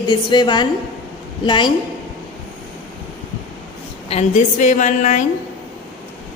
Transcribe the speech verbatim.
this way one line and this way one line